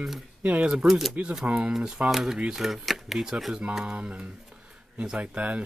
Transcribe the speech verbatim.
You know, he has a abusive home. His father's abusive, beats up his mom and things like that. And